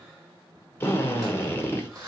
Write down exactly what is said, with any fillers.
(no speech)